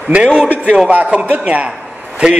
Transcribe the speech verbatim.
Nếu Đức Giê-hô-va không cất nhà thì